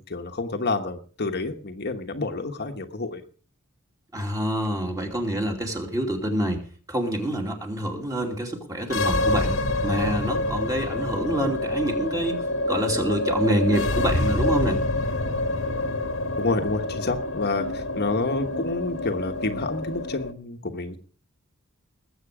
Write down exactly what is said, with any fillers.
kiểu là, không dám làm rồi. Từ đấy mình nghĩ là mình đã bỏ lỡ khá là nhiều cơ hội ấy. À, vậy có nghĩa là cái sự thiếu tự tin này không những là nó ảnh hưởng lên cái sức khỏe tinh thần của bạn, mà nó còn gây ảnh hưởng lên cả những cái, gọi là, sự lựa chọn nghề nghiệp của bạn nữa, đúng hông nè? Đúng rồi, đúng rồi, chính xác. Và nó cũng, kiểu là, kìm hãm cái bước chân của mình.